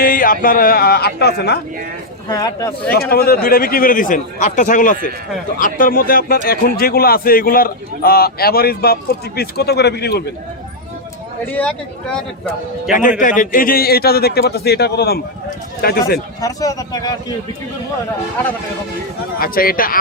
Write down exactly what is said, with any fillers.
এই আপনার আটটা আছে না? হ্যাঁ আটটা আছে। দশটার মধ্যে দুইটা বিক্রি করে দিয়েছেন, আটটা ছাগল আছে। তো আটটার মধ্যে আপনার এখন যেগুলো আছে এগুলার এভারেজ বা প্রতি পিস কত করে বিক্রি করবেন? এই যে এইটা যে দেখতে পাচ্ছি এটা কত দাম চাইতেছেন? আচ্ছা এটা